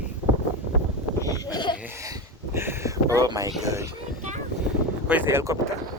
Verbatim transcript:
Oh my god. Where's the helicopter?